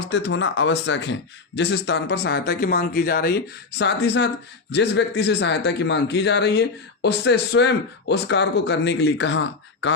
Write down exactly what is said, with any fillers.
उपस्थित होना आवश्यक है जिस स्थान पर सहायता की मांग की जा रही है। साथ ही साथ जिस व्यक्ति से सहायता की मांग की जा रही है उससे स्वयं उस कार्य को करने के लिए कहा